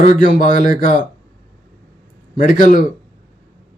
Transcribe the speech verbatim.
ఆరోగ్యం బాగలేక మెడికల్